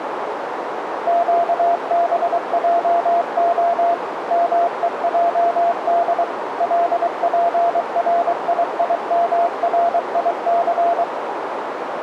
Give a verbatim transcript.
(no speech)